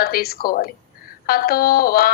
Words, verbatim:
తీసుకోవాలి. హతో వా